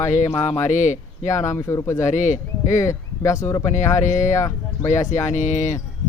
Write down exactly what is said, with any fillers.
हे महामारे या नाम स्वरूप झरे हे व्यासूरपणे हरे बयासी आने